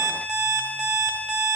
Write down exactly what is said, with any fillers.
(no speech)